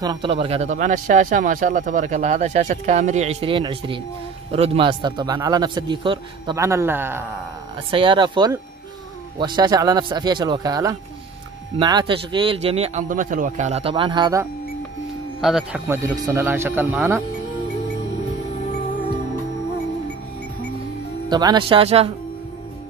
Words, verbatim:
ورحمة الله وبركاته. طبعا الشاشة ما شاء الله تبارك الله هذا شاشة كامري عشرين عشرين رود ماستر طبعا على نفس الديكور. طبعا السيارة فل والشاشة على نفس أفيش الوكالة مع تشغيل جميع أنظمة الوكالة. طبعا هذا هذا تحكم الديلكسون الآن شغال معنا. طبعا الشاشة